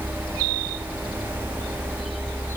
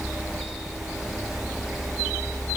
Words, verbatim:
(no speech)